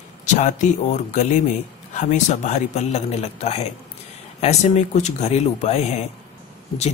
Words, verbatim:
छाती और गले में हमेशा भारीपन लगने लगता है। ऐसे में कुछ घरेलू उपाय हैं